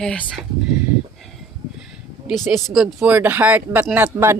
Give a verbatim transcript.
Yes. This is good for the heart but not bad